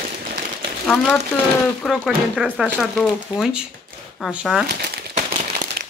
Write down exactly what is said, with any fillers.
Am luat crocul dintre astea așa două pungi, așa.